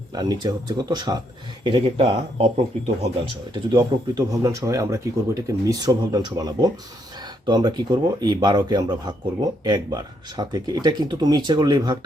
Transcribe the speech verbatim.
আর নিচে হচ্ছে কত সাত। এটাকে একটা অপ্রকৃত ভগ্নাংশ। এটা যদি অপ্রকৃত ভগ্নাংশ হয় আমরা কি করব, এটাকে মিশ্র ভগ্নাংশ বানাবো। তো আমরা কি করব, এই বারোকে আমরা ভাগ করব একবার সাত থেকে। এটা কিন্তু তুমি ইচ্ছা করলে এই ভাগ